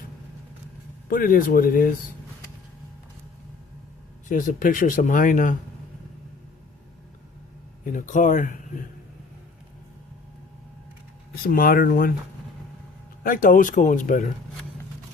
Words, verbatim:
But it is what it is. Just a picture of some hyena in a car. It's a modern one. I like the old school ones better.